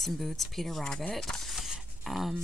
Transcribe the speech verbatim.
Boots, Peter Rabbit. Um,